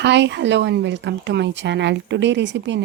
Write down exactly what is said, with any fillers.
Hi, hello and welcome to my channel. Today recipe